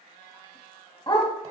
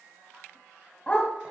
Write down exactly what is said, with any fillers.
(no speech)